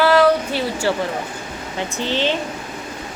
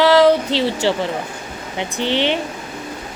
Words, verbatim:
સૌથી ઊંચો કરવો, પછી